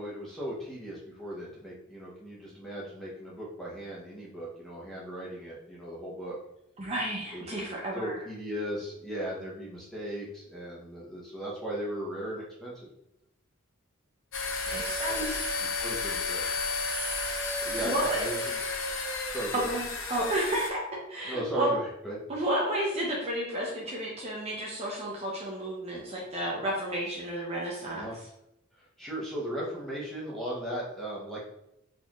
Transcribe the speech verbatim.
It was so tedious before that to make, you know, can you just imagine making a book by hand, any book, you know, handwriting it, you know, the whole book. Right, It was take just so forever. tedious. Yeah, there'd be mistakes, and th- th- so that's why they were rare and expensive. Makes sense. Completely. So, but yeah, What I, I wa- think. Sorry, go ahead. oh, oh. No, sorry, go What ahead. Go ahead. what ways did the printing press contribute to major social and cultural movements like the Reformation or the Uh huh. Renaissance? Sure. So the Reformation, a lot of that, um, like